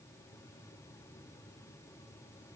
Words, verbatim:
(no speech)